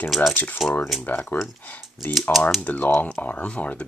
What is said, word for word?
can ratchet forward and backward. The arm, the long arm, or the